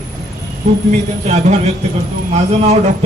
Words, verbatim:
खूप मी त्यांचे आभार व्यक्त करतो. माझं नाव डॉक्टर